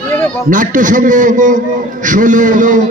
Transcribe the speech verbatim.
नाट्य संघ षोलो